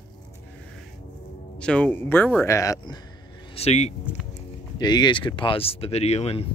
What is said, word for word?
So where we're at, so you, yeah, you guys could pause the video and